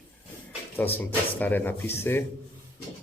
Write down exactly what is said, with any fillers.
To są te stare napisy.